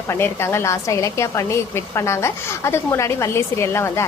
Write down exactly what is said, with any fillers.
பண்ணியிருக்காங்க. லாஸ்ட்டாக இலக்கியா பண்ணி குவிட் பண்ணாங்க. அதுக்கு முன்னாடி வள்ளி சீரியல்லாம் வந்து